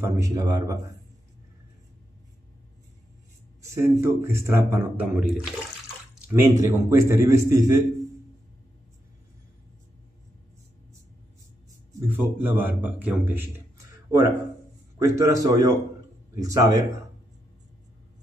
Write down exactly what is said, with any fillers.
farmici la barba. Sento che strappano da morire. Mentre con queste rivestite mi fa la barba, che è un piacere. Ora, questo rasoio, il Saver,